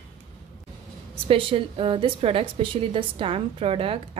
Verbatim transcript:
special uh, this product, especially the stamp product